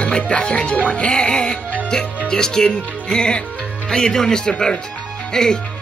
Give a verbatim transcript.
My backhand you want. Just kidding. How you doing, Mister Bird? Hey,